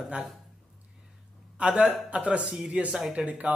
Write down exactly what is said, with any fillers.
എന്നാൽ അത് അത്ര സീരിയസ് ആയിട്ട് എടുക്കാൻ